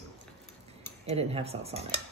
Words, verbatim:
It didn't have sauce on it.